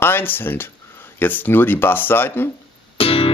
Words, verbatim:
einzeln. Jetzt nur die Bassseiten.